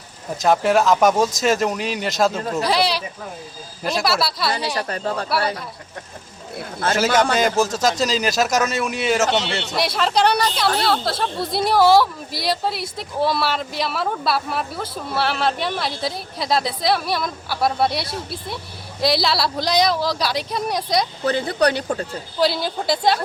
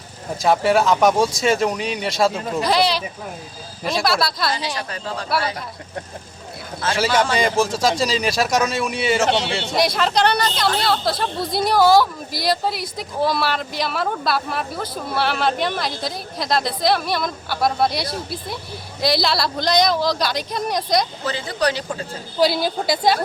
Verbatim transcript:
আচ্ছা, আপনার আপা বলছে যে উনি নেশাদ্রব্য। হ্যাঁ, নেশা বাবা খায়। হ্যাঁ, বাবা খায়। আসলে কি আপনি বলতে চাচ্ছেন এই নেশার কারণে উনি এরকম হয়েছে? নেশার কারণে কি আমি অত সব বুঝিনি। ও বিয়ে করে স্টিক ও মারবি আমার, ওর বাপ মারবি, ওর মা মারবি, মারি ধরে খেদা দেছে। আমি আমার আপার বাড়ি এসে উঠেছি, এই লালা ভুলাইয়া ও গাড়ি খেয়ে নিয়েছে, করে দিয়ে কই নিয়ে ফুটেছে, করে নিয়ে ফুটেছে।